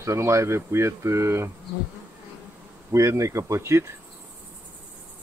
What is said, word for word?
Să nu mai aibă puiet, puiet necăpăcit.